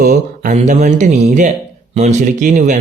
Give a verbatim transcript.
అందమంటే నీదే. మనుషులకి నువ్వు